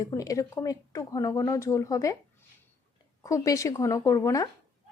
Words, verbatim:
দেখুন এরকম একটু ঘন ঘন ঝোল হবে, খুব বেশি ঘন করব না।